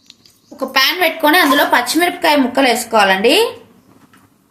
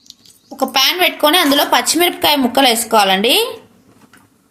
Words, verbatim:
ఒక ప్యాన్ పెట్టుకొని అందులో పచ్చిమిరపకాయ ముక్కలు వేసుకోవాలండి.